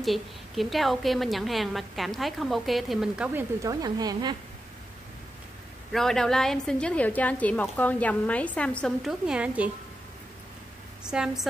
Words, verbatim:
chị. Kiểm tra ok mình nhận hàng, mà cảm thấy không ok thì mình có quyền từ chối nhận hàng ha. Rồi đầu like em xin giới thiệu cho anh chị một con dòng máy Samsung trước nha anh chị. Samsung